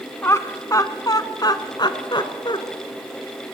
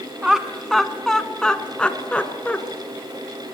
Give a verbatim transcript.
(no speech)